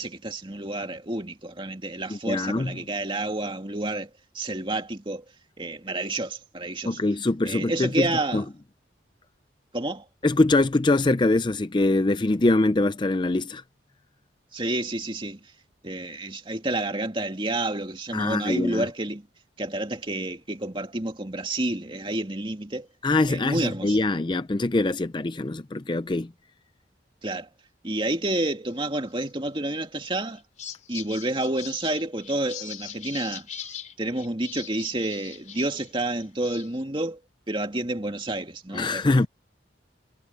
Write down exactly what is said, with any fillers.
que estás en un lugar único, realmente la fuerza ya. con la que cae el agua, un lugar selvático, eh, maravilloso, maravilloso. Ok, súper, súper. Eh, eso queda... ¿Cómo? He escuchado, he escuchado acerca de eso, así que definitivamente va a estar en la lista. Sí, sí, sí, sí. Eh, ahí está la Garganta del Diablo, que se llama, ah, bueno, hay ya. un lugar que, cataratas que, que compartimos con Brasil, es ahí en el límite. Ah, es, eh, ah, muy hermoso. Ya, ya, pensé que era hacia Tarija, no sé por qué, ok. Claro. Y ahí te tomás, bueno, podés tomarte un avión hasta allá y volvés a Buenos Aires, porque todos en Argentina tenemos un dicho que dice, Dios está en todo el mundo, pero atiende en Buenos Aires, ¿no?